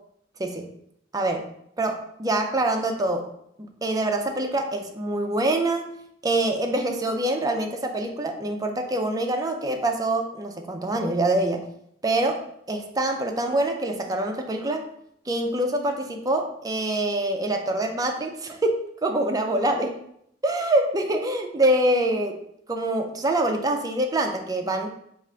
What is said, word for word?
Sí, sí. A ver, pero ya aclarando todo, eh, de verdad esa película es muy buena, eh, envejeció bien realmente esa película, no importa que uno diga, no, que pasó no sé cuántos años ya de ella, pero es tan, pero tan buena que le sacaron otras películas que incluso participó eh, el actor de Matrix como una bola de, de, de como, tú sabes, las bolitas así de planta que van